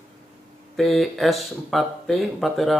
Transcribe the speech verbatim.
T S empat T empat tera